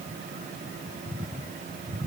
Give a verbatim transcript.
(no speech)